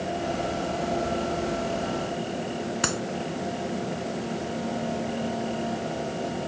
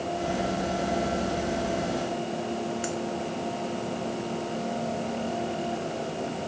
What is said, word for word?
(no speech)